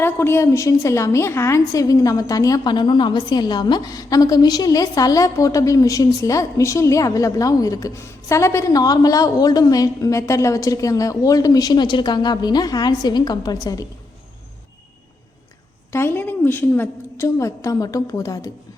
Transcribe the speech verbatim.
வரக்கூடிய மிஷின்ஸ் எல்லாமே hand saving நம்ம தனியாக பண்ணணும்னு அவசியம் இல்லாமல் நமக்கு மிஷின்லேயே சில போர்ட்டபிள் மிஷின்ஸில் மிஷின்லேயே அவைலபிளாகவும் இருக்குது. சில பேர் நார்மலாக ஓல்டு மெ மெத்தடில் வச்சுருக்காங்க, ஓல்டு மிஷின் வச்சுருக்காங்க அப்படின்னா hand saving compulsory. Tailoring machine மட்டும் வைத்தா மட்டும் போதாது.